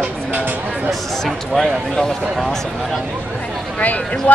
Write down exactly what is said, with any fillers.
In a, in a succinct way, I think I'll have to pass on that one. Great. And